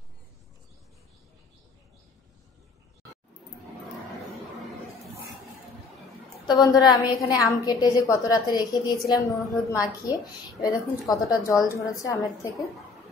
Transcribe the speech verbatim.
তো বন্ধুরা আমি এখানে আম কেটে যে গত রাতে রেখে দিয়েছিলাম নুন হলুদ মাখিয়ে, এবার দেখুন কতটা জল ঝরেছে আমের থেকে।